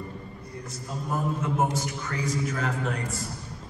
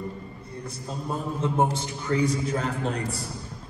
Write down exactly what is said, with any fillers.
is among the most crazy draft nights